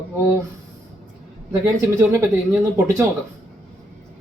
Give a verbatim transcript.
അപ്പോൾ ഇതൊക്കെയാണ് ചെമ്മീൻ ചോറിനെ പറ്റി. ഇനി ഒന്ന് പൊട്ടിച്ച് നോക്കാം.